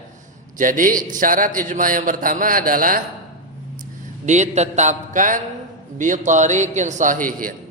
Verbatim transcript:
Jadi syarat ijma yang pertama adalah ditetapkan bi tariqin sahihin,